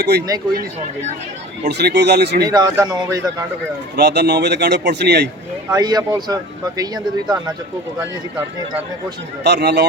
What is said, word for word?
ਕੋਈ ਨਹੀਂ ਕੋਈ ਨਹੀਂ ਸੁਣ ਗਈ ਜੀ। ਪੁਲਿਸ ਨੇ ਕੋਈ ਗੱਲ ਨਹੀਂ ਸੁਣੀ? ਰਾਤ ਦਾ ਨੌ ਵਜੇ ਦਾ ਕਾਂਡ ਹੋਇਆ। ਰਾਤ ਦਾ ਨੌ ਵਜੇ ਦਾ ਕਾਂਡ, ਪੁਲਿਸ ਨਹੀਂ ਆਈ? ਆਈ ਆ ਪੁਲਿਸ, ਕਹੀ ਜਾਂਦੇ ਤੁਸੀਂ ਧਰਨਾ ਚੱਕੋ, ਕੋਈ ਗੱਲ ਨਹੀਂ ਅਸੀਂ ਕਰਦੇ ਹਾਂ ਕਰਦੇ ਕੁਛ ਨਹੀਂ। ਧਰਨਾ ਲਾਉਣ